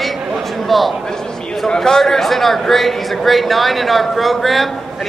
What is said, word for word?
What's involved? So Carter's in our grade, he's a grade nine in our program, and